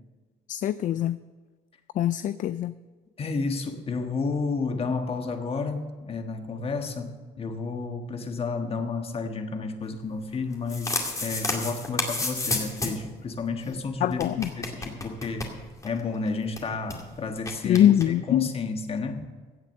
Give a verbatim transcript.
Certeza, com certeza. É isso, eu vou dar uma pausa agora, é, na conversa. Eu vou precisar dar uma saidinha com a minha esposa e com o meu filho, mas é, eu volto a conversar com você, né, Cris? Principalmente em assuntos Tá de- bom. desse tipo, porque é bom, né, a gente tá, trazer ciência e Uhum. consciência, né?